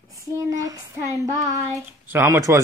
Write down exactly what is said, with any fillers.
See you next time. Bye. So how much was